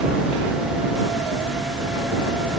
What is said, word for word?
(no speech)